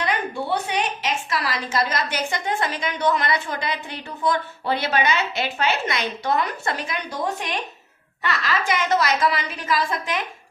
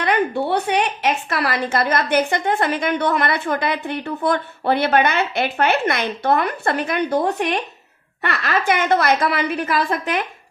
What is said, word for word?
समीकरण दो से x का मान निकालो। आप देख सकते हैं समीकरण दो हमारा छोटा है थ्री टू फोर और ये बड़ा है एट फाइव नाइन। तो हम समीकरण दो से, हाँ आप चाहे तो y का मान भी निकाल सकते हैं।